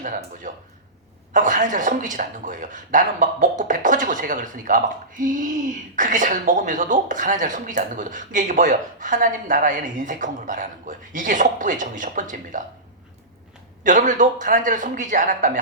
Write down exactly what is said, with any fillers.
라는 거죠. 하고 하나님을 섬기지 않는 거예요. 나는 막 먹고 배 터지고 제가 그랬으니까 막 그렇게 잘 먹으면서도 하나님을 섬기지 않는 거죠. 그러니까 이게 뭐예요? 하나님 나라에는 인색한 걸 말하는 거예요. 이게 속부의 정의 첫 번째입니다. 여러분들도 하나님을 섬기지 않았다면